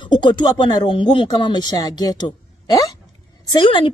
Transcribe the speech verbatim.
Uko tu hapo na roho ngumu kama maisha ya ghetto. Eh? Sasa yule